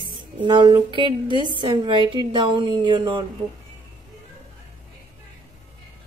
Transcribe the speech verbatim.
Now look at this and write it down in your notebook.